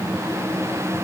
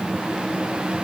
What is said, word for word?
(no speech)